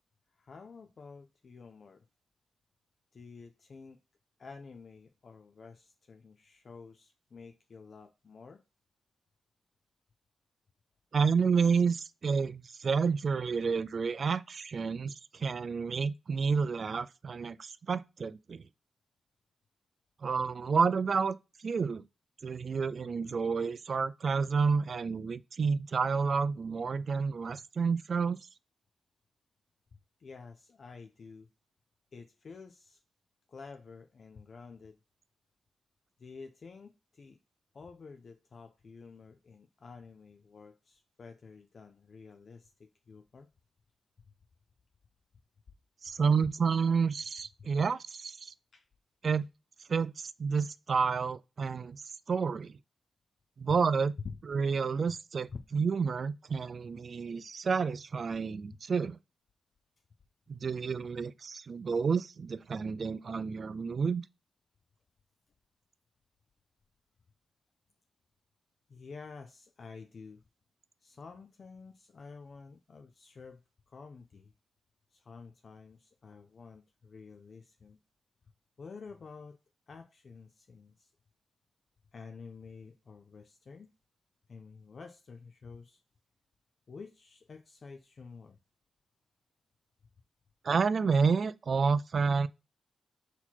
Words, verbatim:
How about humor? Do you think anime or Western shows make you laugh more? Anime's exaggerated reactions can make me laugh unexpectedly. Um, what about you? Do you enjoy sarcasm and witty dialogue more than Western shows? Yes, I do. It feels clever and grounded. Do you think the over the top humor in anime works better than realistic humor? Sometimes, yes, it fits the style and story, but realistic humor can be satisfying too. Do you mix both depending on your mood? Yes, I do. Sometimes I want absurd comedy. Sometimes I want realism. What about action scenes? Anime or Western? I mean, Western shows. Which excites you more? Anime often